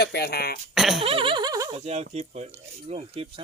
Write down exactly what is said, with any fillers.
แปดหาเขาจะเอาคลิปลงคลิป